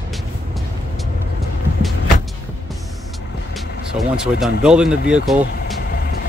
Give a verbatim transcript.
So once we're done building the vehicle,